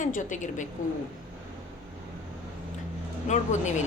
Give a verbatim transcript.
ಜೊತೆಗಿರಬೇಕು. ನೋಡ್ಬೋದು ನೀವು.